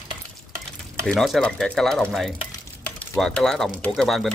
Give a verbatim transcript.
thì nó sẽ làm kẹt cái lá đồng này và cái lá đồng của cái van bên